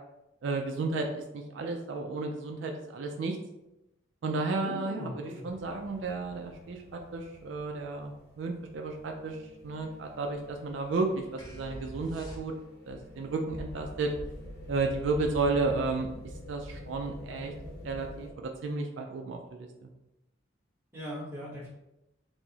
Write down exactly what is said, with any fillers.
Äh, Gesundheit ist nicht alles, aber ohne Gesundheit ist alles nichts. Von daher, ja, würde ich schon sagen, der der Stehschreibtisch, äh, der höhenverstellbare Schreibtisch, ne, grad dadurch, dass man da wirklich was für seine Gesundheit tut, sei es den Rücken entlastet, äh, die Wirbelsäule, ähm, ist das schon echt relativ oder ziemlich weit oben auf der Liste. Ja, ja, echt.